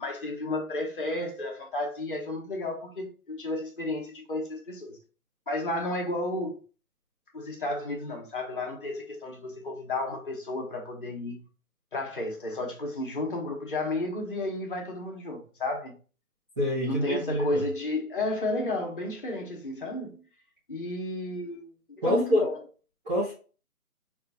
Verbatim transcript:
mas teve uma pré-festa, fantasia, aí foi muito legal porque eu tive essa experiência de conhecer as pessoas. Mas lá não é igual os Estados Unidos não, sabe? Lá não tem essa questão de você convidar uma pessoa para poder ir pra festa. É só, tipo assim, junta um grupo de amigos e aí vai todo mundo junto, sabe? Sei, não tem essa coisa de... É, foi legal, bem diferente assim, sabe? E... Qual foi? Qual...